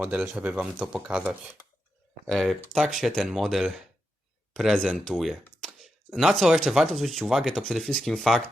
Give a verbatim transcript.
model, żeby Wam to pokazać. E, tak się ten model prezentuje. Na co jeszcze warto zwrócić uwagę, to przede wszystkim fakt,